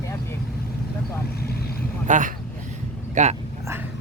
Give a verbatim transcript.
อ่ะกะ